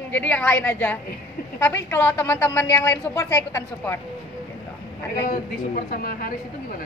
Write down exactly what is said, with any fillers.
Jadi yang lain aja. Tapi kalau teman-teman yang lain support, saya ikutan support. Gitu. Kalau di support sama Haris itu gimana?